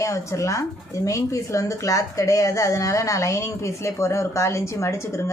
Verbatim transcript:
வச்சிடலாம். இது மெயின் பீஸில் வந்து கிளாத் கிடையாது, அதனால் நான் லைனிங் பீஸ்லேயே போகிறேன். ஒரு கால் இன்ச்சு மடிச்சுக்கிறேங்க.